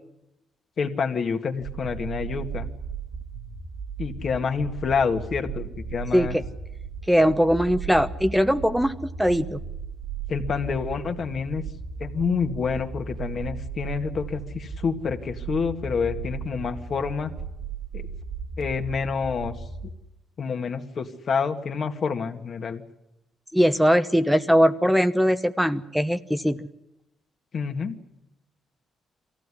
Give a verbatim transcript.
El pan de yuca sí es con harina de yuca y queda más inflado, ¿cierto? Que queda Sí, más... que queda un poco más inflado. Y creo que un poco más tostadito. El pan de bono también es, es muy bueno porque también es, tiene ese toque así súper quesudo, pero es- tiene como más forma, eh, es menos, como menos tostado, tiene más forma en general. Y es suavecito. El sabor por dentro de ese pan es exquisito. Ujú.